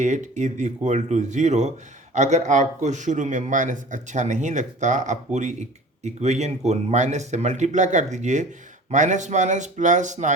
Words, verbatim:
Eight is equal to zero. अगर आपको शुरू में माइनस अच्छा नहीं लगता, आप पूरी इक्वेशन को माइनस से मल्टीप्लाई कर दीजिए। Minus minus plus nine